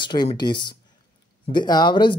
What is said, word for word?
extremities. The average